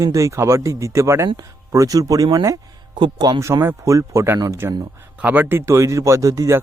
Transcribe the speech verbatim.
কিন্তু এই খাবারটি দিতে পারেন প্রচুর পরিমাণে খুব কম সময়ে ফুল ফোটানোর জন্য। খাবারটি তৈরির পদ্ধতি